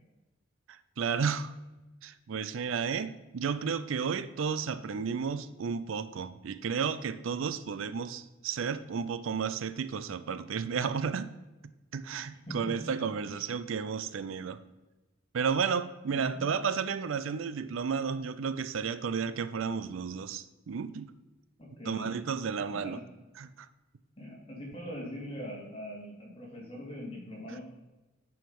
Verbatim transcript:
Claro. Pues mira, ¿eh? Yo creo que hoy todos aprendimos un poco y creo que todos podemos ser un poco más éticos a partir de ahora con esta conversación que hemos tenido. Pero bueno, mira, te voy a pasar la información del diplomado. Yo creo que estaría cordial que fuéramos los dos, ¿m? Ok, Tomaditos de la mano. mira, mira, así puedo decirle al, al al profesor del diplomado.